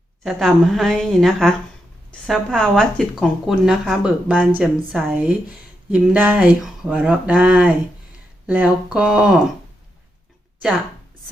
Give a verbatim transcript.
จะทำให้นะคะสภาวะจิตของคุณนะคะเบิกบานแจ่มใสยิ้มได้หัวเราะได้แล้วก็จะ